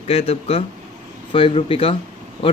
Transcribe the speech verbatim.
का है तब का फाइव रुपये का। और